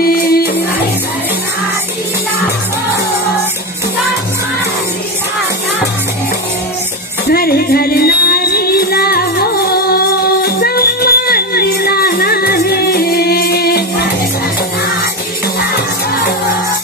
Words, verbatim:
घर घर नारीला हो सम्मान दिलाना है।